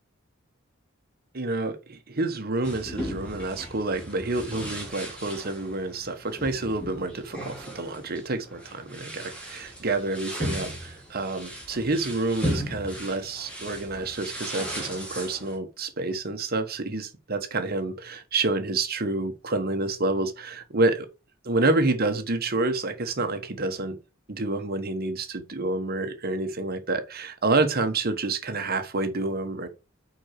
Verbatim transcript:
You know, his room is his room, and that's cool, like, but he'll he'll leave, like, clothes everywhere and stuff, which makes it a little bit more difficult for the laundry. It takes more time, you know, gotta gather everything up. Um, so his room is kind of less organized just because that's his own personal space and stuff. So he's that's kind of him showing his true cleanliness levels. When, whenever he does do chores, like it's not like he doesn't do them when he needs to do them or, or anything like that. A lot of times he'll just kind of halfway do them or